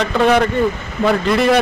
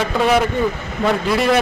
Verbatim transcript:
collector గారికి మరి DD గారికి